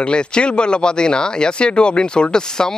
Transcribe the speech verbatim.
steel பர்ல பாத்தீங்கன்னா S A two அப்படினு சொல்லிட்டு